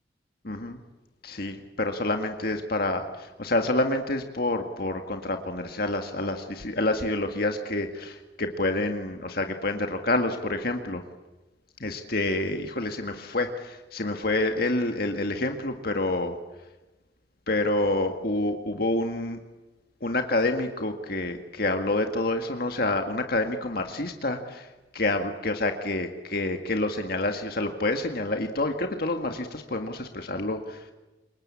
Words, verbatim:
Ujú. Sí, pero solamente es para, o sea, solamente es por, por contraponerse a las, a las, isi- a las ideologías que, que pueden, o sea, que pueden derrocarlos. Por ejemplo, este, híjole, se me fue, se me fue el, el- el ejemplo, pero, pero hu- hubo un, un académico que, que habló de todo eso, ¿no? O sea, un académico marxista que, hab- que, o sea, que, que, que lo señala así, o sea, lo puede señalar y todo, y creo que todos los marxistas podemos expresarlo